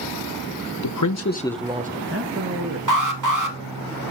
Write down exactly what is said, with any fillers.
The princess has lost half an hour.